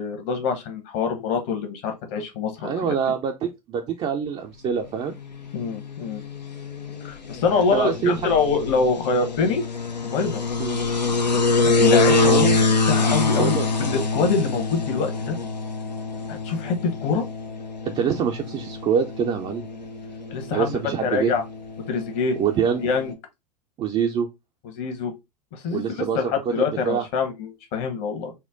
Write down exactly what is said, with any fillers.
يرضاش بقى عشان حوار مراته اللي مش عارفة تعيش في مصر ايوه، والحاجات انا دي. بديك بديك اقل الامثله، فاهم؟ مم. مم. بس انا والله بجد ففي حد لو لو خيرتني بيضة يعني لا عيش قوي قوي بالسكواد اللي موجود دلوقتي ده، هتشوف حتة كورة. انت لسه ما شفتش سكواد كده يا معلم؟ لسه حمدي لسه مفيش فتحي حد جه، راجع وتريزيجيه وديانج وديانج وزيزو وزيزو، بس زيزو ولسه لسه بقى لحد صفقات دلوقتي انا مش الدفاع. فاهم مش فاهم له والله.